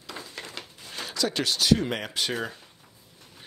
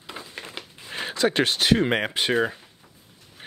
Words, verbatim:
Looks like there's two maps here.